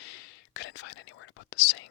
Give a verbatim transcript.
Couldn't find anywhere to put the sink.